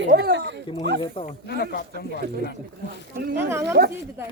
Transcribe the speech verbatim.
Kimuhi ito.